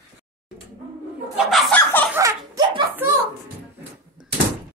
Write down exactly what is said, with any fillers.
¿Qué pasó, jefa? ¿Qué pasó?